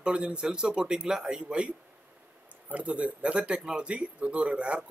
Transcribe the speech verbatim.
self சப்போர்ட்டிங்ல ஐஒய், அடுத்தது leather technology, இது வந்து ஒரு ரேர்